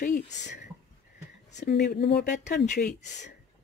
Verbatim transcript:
treats. Some more bedtime treats.